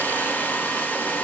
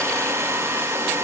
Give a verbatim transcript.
(no speech)